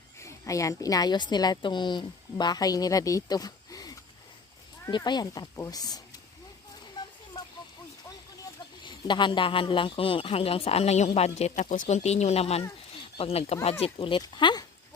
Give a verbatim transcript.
Ayan, pinayos nila itong bahay nila dito. Hindi pa yan tapos. Dahan-dahan lang kung hanggang saan lang yung budget. Tapos continue naman pag nagka-budget ulit. Ha?